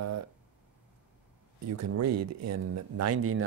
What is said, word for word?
uh, you can read in ninety-nine